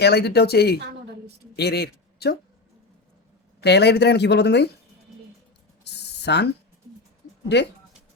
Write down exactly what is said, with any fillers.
এলাই দুটো হচ্ছে এই এর এর বুঝছো? তো এলাই ভিতরে কি বলবো তুমি? সান ডে